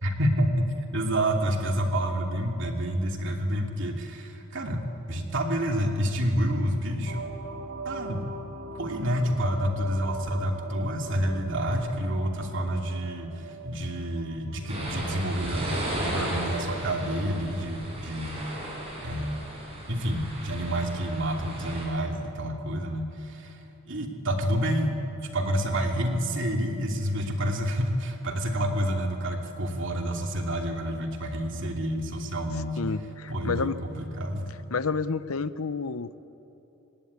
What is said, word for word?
Exato, acho que essa palavra é bem, é bem descreve bem, porque, cara, tá beleza, extinguiu os bichos, ah, foi, né? Tipo, a natureza ela se adaptou a essa realidade, criou outras formas de, de, de, de desenvolver a sua cadeia, ali, de, de, é, enfim, de animais que matam outros animais, aquela coisa, né? E tá tudo bem. Tipo, agora você vai reinserir esses bichos. Tipo, parece, parece aquela coisa, né, do cara que ficou fora da sociedade, agora a gente vai reinserir ele socialmente. Sim, Pô, é mas ao, meio complicado. mas ao mesmo tempo